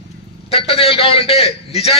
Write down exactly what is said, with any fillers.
చట్ట జైలు కావాలంటే నిజాయితీ